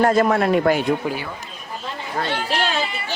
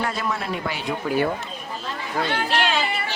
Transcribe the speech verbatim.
ના જમાનાની ભાઈ ઝૂંપડીઓ.